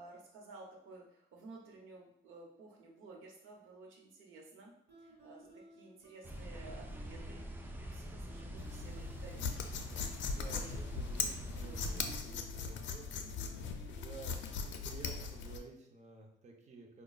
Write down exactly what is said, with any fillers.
Рассказал такую внутреннюю кухню блогерства, было очень интересно. За такие интересные ответы. Приятно поговорить на такие